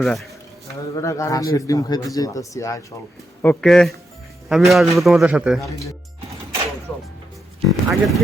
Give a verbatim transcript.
ডিম খাইতে যাইতাছি, আয় চল। ওকে, আমিও আসবো তোমাদের সাথে। আগে